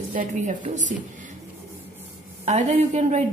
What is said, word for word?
that we have to see. Either you can write